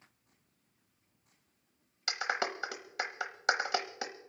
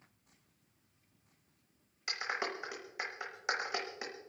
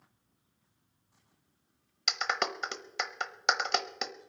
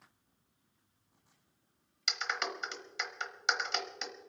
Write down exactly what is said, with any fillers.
(no speech)